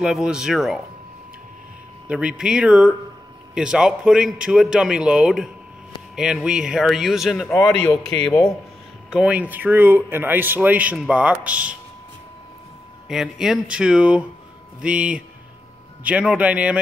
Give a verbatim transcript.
level is zero. The repeater is outputting to a dummy load, and we are using an audio cable going through an isolation box and into the General Dynamics